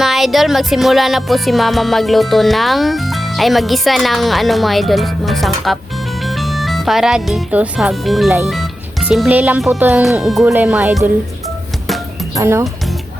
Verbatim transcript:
Mga idol, magsimula na po si mama magluto ng, ay magisa ng ano mga idol, mga sangkap para dito sa gulay. Simple lang po itong gulay mga idol. Ano?